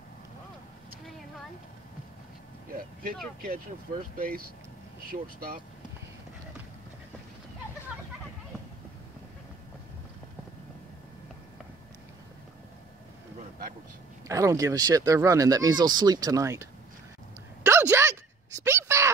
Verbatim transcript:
Yeah, pitcher, catcher, first base, shortstop. They're running backwards. I don't give a shit. They're running. That means they'll sleep tonight. Go, Jack! Speed fast!